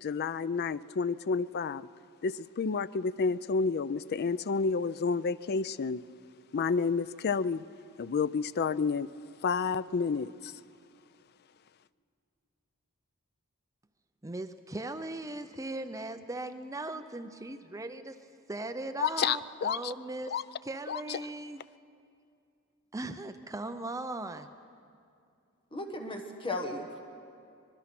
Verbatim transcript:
July ninth, twenty twenty-five. This is Pre-Market with Antonio. Mister Antonio is on vacation. My name is Kelly, and we'll be starting in five minutes. Miss Kelly is here, NASDAQ notes, and she's ready to set it off. Go, Miss Kelly. Come on. Look at Miss Kelly.